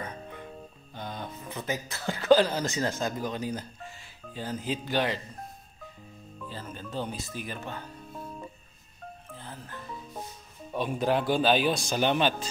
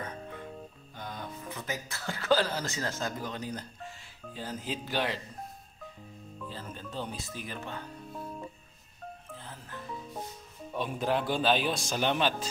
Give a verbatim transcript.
uh, protector ko, ano, ano sinasabi ko kanina. Yan, heat guard. Yan, ganda, may sticker pa. Yan. Ong Dragon, ayos, salamat.